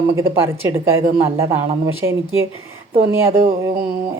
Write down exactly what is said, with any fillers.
നമുക്കിത് പറിച്ചെടുക്കാം, ഇത് നല്ലതാണെന്ന്. പക്ഷേ എനിക്ക് തോന്നി അത്